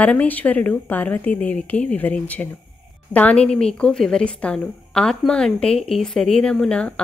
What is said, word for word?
పరమేశ్వరుడు పార్వతీదేవికి వివరించెను. దానిని మీకు వివరిస్తాను. ఆత్మ అంటే ఈ శరీరమున